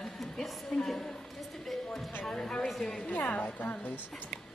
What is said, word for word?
Yes, thank you. Uh, just a bit more time. How, how are we doing? Yeah. Um, please.